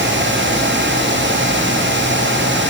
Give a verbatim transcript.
(no speech)